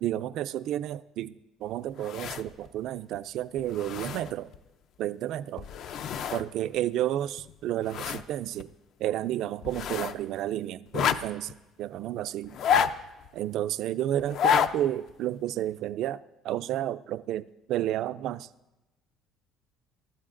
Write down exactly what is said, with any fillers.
Digamos que eso tiene, di- ¿cómo te podría decir? Pues una distancia que de diez metros, veinte metros, porque ellos, lo de la resistencia, eran, digamos, como que la primera línea de defensa, llamémoslo así. Entonces ellos eran como que los que se defendían, o sea, los que peleaban más.